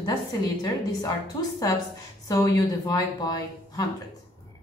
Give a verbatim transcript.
deciliter. These are two steps, so you divide by one hundred.